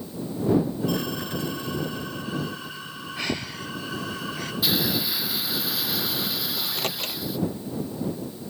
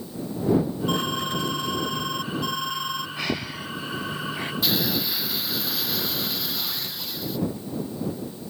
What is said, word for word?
(no speech)